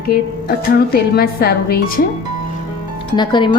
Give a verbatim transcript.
કે અથાણું તેલમાં જ સારું રહે છે, નકર એમાં